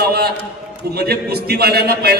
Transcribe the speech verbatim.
म्हणजे कुस्तीवाल्यांना पहिला